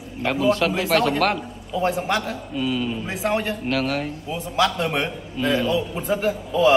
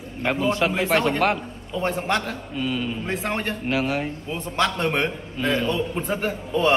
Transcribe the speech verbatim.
đại buồn xuân cái bay sầm bát ô bay sầm bát á lấy sau chứ nương ơi ô sầm bát mờ mờ để ô buồn xuân á ô